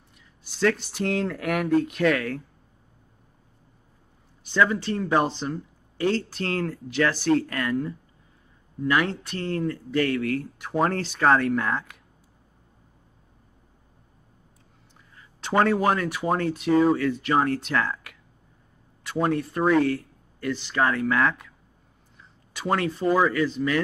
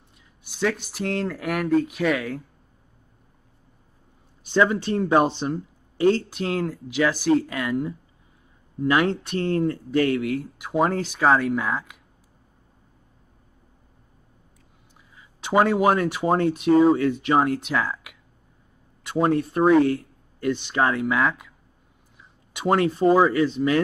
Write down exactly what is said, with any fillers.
sixteen Andy Kay, seventeen Belson, eighteen Jesse N, nineteen Davey, twenty Scotty Mack, twenty-one and twenty-two is Johnny Tack, twenty-three is Scotty Mack, twenty-four is Min.